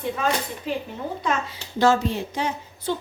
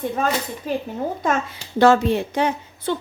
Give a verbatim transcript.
dvadeset pet minuta dobijete super